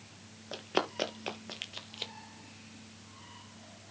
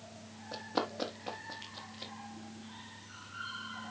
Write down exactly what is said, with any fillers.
(no speech)